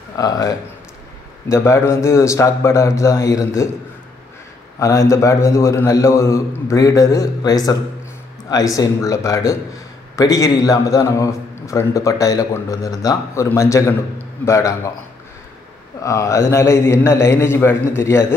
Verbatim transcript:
இந்த பேட் வந்து ஸ்டாக் பேடாக தான் இருந்து, ஆனால் இந்த பேட் வந்து ஒரு நல்ல ஒரு ப்ரீடரு ரேசர் ஐசைன் உள்ள பேடு. பெடிகிரி இல்லாமல் தான் நம்ம ஃப்ரெண்டு பட்டாயில் கொண்டு வந்திருந்தான். ஒரு மஞ்சள் கண்ணு பேடாங்க. அதனால் இது என்ன லைனேஜ் பேடுன்னு தெரியாது.